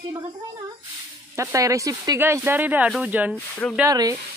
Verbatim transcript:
Katay resipti guys dari dah aduh jan, dari.